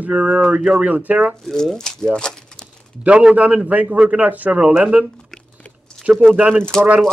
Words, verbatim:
Jori Lehtera. Yeah. Yeah. Double diamond Vancouver Canucks Trevor Linden. Triple diamond Colorado